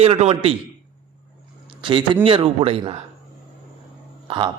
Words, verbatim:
అయినటువంటి చైతన్య రూపుడైన ఆ